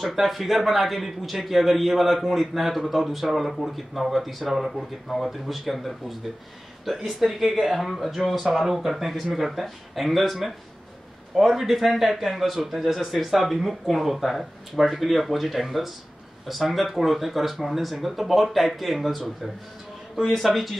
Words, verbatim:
सकता है फिगर बना के भी पूछे कि अगर ये वाला कोण इतना है तो बताओ दूसरा वाला कोण कितना होगा, तीसरा वाला कोण कितना होगा, त्रिभुज के अंदर पूछ दे। तो इस तरीके के हम जो सवालों को करते हैं किसमें करते हैं, एंगल्स में। और भी डिफरेंट टाइप के एंगल्स होते हैं, जैसे शीर्षाभिमुख कोण होता है, वर्टिकली अपोजिट एंगल्स, संगत कोण होते हैं, करस्पॉन्डेंस एंगल, तो बहुत टाइप के एंगल्स होते हैं। तो ये सभी चीजों